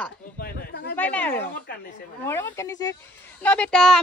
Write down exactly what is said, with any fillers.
উপায় নাই উপায় নাই আৰু মৰমত কান্দিছে ন বেটা